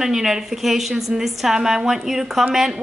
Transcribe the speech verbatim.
on your notifications, and this time I want you to comment